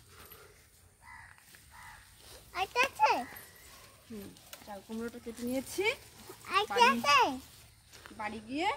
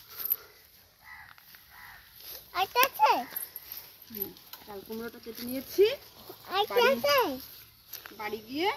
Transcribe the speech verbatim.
চাল কুমড়োটা কেটে নিয়েছি, বাড়ি গিয়ে